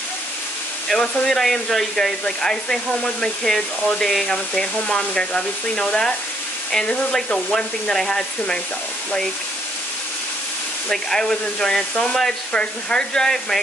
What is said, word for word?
It was something that I enjoy, you guys. Like, I stay home with my kids all day. I'm a stay-at-home mom. You guys obviously know that. And this was like the one thing that I had to myself. Like, like I was enjoying it so much. First, my hard drive, my